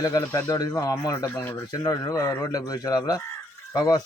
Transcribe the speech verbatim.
పిల్లకాయలు పెద్దోడు మా అమ్మలు డబ్బు అనుకుంటారు, చిన్నోడు రోడ్లో పోయే లోపల పొగ